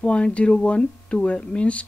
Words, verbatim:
zero point zero one two means